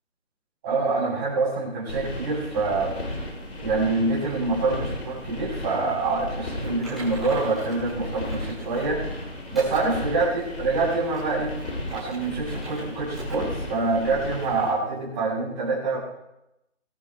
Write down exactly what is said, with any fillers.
اه انا بحب اصلا التمشية كتير، ف يعني من بيتي للمطار مش مشوار كبير، فمشيت من بيتي للمطار وبعد كده نزلت المطار مشيت شوية. بس عارف رجعت رجعت يومها بقى ايه، عشان ما مشيتش في كوتش كوتش خالص، فرجعت يومها قعدت لي بتاع يومين تلاتة.